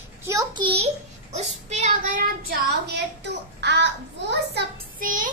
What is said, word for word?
क्योंकि उस पे अगर आप जाओगे तो आ, वो सबसे